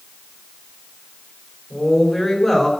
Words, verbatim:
Oh, very well.